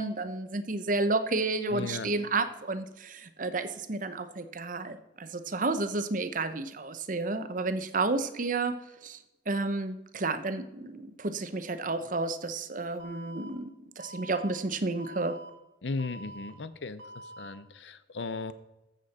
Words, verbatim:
dann sind die sehr lockig und Ja. stehen ab und äh, da ist es mir dann auch egal. Also zu Hause ist es mir egal, wie ich aussehe, aber wenn ich rausgehe, ähm, klar, dann putze ich mich halt auch raus, dass, ähm, dass ich mich auch ein bisschen schminke. Mhm, mhm. Okay, interessant. Und